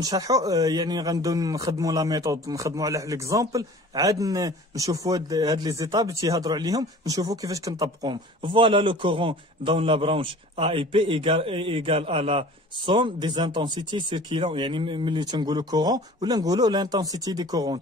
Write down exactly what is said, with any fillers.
نشرحوا يعني غنبداو نخدموا لا ميثود، نخدموا على ليكزامبل، عاد نشوفوا هاد لي زيتاب اللي تيهضروا عليهم نشوفوا كيفاش كنطبقوهم. فوالا لو كورون دون لا برانش ا اي بي ايغال ايغال ا لا سوم دي انتنسيتي سيركيلون، يعني ملي تنقولوا كورون ولا نقولوا لانتنسيتي دي كورون